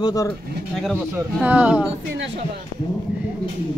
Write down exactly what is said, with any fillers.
এগারো বছর